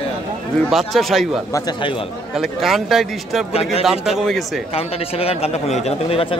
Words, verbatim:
বাচ্চা শাহিওয়াল, বাচ্চা শাহিওয়াল। তাহলে কানটাই ডিস্টার্ব করে কি দামটা কমে গেছে? কানটা ডিস্টার্বের কারণে দামটা কমে গেছে না? তুমি বাচ্চা